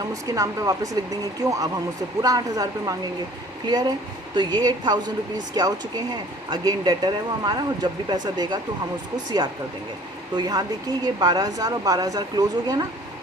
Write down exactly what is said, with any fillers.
हम उसके नाम पे वापस लिख देंगे। क्यों? अब हम उससे पूरा आठ हज़ार रुपये मांगेंगे। क्लियर है? तो ये एट थाउजेंड रुपीज़ क्या हो चुके हैं, अगेन डेटर है वो हमारा, और जब भी पैसा देगा तो हम उसको सी आर कर देंगे। तो यहाँ देखिए ये बारह हज़ार और बारह हज़ार क्लोज हो गया ना।